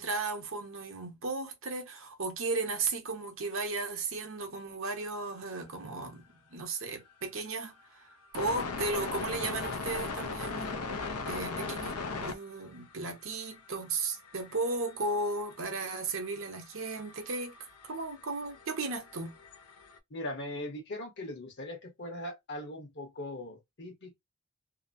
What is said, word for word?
entrada, un fondo y un postre, o quieren así como que vaya haciendo como varios, eh, como, no sé, pequeñas cócteles, o ¿cómo le llaman ustedes también? Eh, pequeños eh, platitos de poco para servirle a la gente. ¿Qué, cómo, cómo, ¿qué opinas tú? Mira, me dijeron que les gustaría que fuera algo un poco típico,